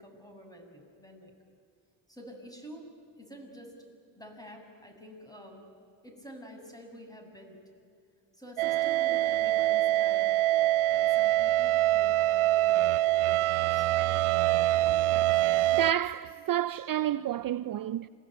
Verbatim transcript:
become overwhelming. So the issue isn't just the app. I think um, it's a lifestyle we have built. So a system where everyone is tired and some people feel overwhelmed and others feel lost. That's such an important point.